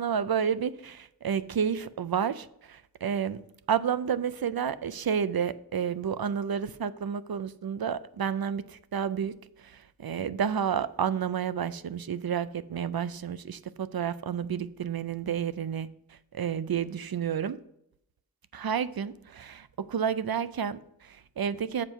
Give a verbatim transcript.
ama böyle bir e, keyif var. E, ablam da mesela şeyde e, bu anıları saklama konusunda benden bir tık daha büyük. E, daha anlamaya başlamış, idrak etmeye başlamış. İşte fotoğraf anı biriktirmenin değerini e, diye düşünüyorum. Her gün okula giderken evdeki